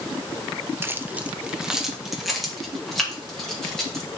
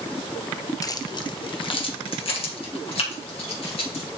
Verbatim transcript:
(no speech)